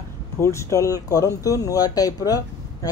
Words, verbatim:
food stall करंतु नुआ type रो